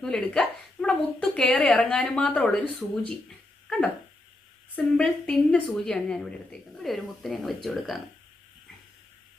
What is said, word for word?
നൂലെടുക്കുക. നമ്മുടെ മുത്ത് കയറി ഇറങ്ങാനും മാത്രമുള്ളൊരു സൂചി കണ്ടോ, സിമ്പിൾ തിന്ന സൂചിയാണ് ഞാനിവിടെ എടുത്തേക്കുന്നത്. ഇവിടെ ഒരു മുത്തിനെ അങ്ങ് വെച്ച് കൊടുക്കാന്ന്.